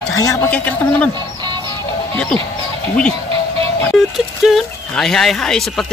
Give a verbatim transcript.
Cahaya apa kira-kira teman-teman? Lihat tuh, wih. Hai hai hai, seperti